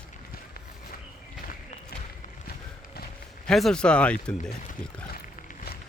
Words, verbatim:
해설사 있던데. 그러니까